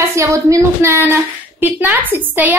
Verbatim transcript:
Сейчас я вот минут, наверное, пятнадцать стояла.